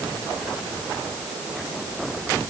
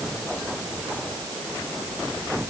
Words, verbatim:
(no speech)